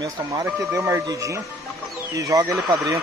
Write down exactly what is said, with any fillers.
Tomara que dê uma erguidinha e joga ele pra dentro.